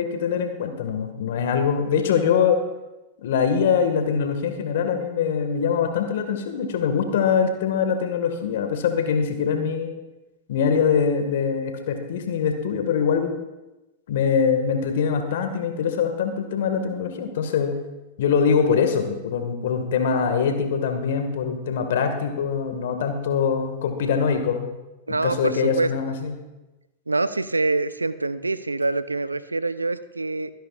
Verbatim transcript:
que tener en cuenta, ¿no? No es algo... De hecho, yo, la I A y la tecnología en general a mí me, me llama bastante la atención. De hecho, me gusta el tema de la tecnología, a pesar de que ni siquiera es mi, mi área de, de expertise ni de estudio, pero igual me, me entretiene bastante y me interesa bastante el tema de la tecnología. Entonces, yo lo digo por eso, por, por un tema ético también, por un tema práctico, no tanto conspiranoico, en no, caso de que haya sonado así. No, si, se, si entendí, si a lo que me refiero yo es que